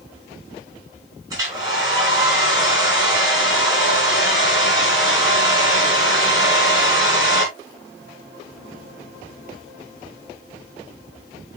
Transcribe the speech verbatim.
(no speech)